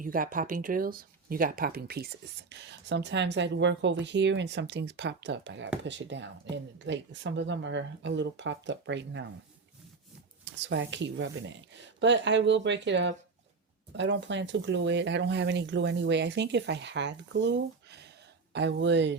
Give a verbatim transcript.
You got popping drills? You got popping pieces. Sometimes I'd work over here and something's popped up. I gotta push it down. And like some of them are a little popped up right now. That's why I keep rubbing it. But I will break it up. I don't plan to glue it. I don't have any glue anyway. I think if I had glue, I would